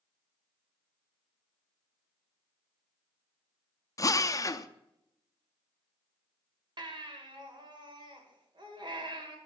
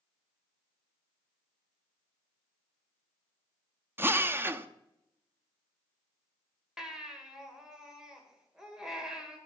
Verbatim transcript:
(no speech)